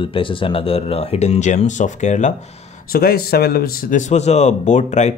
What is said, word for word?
places and other uh, hidden gems of Kerala. So guys, this was a boat ride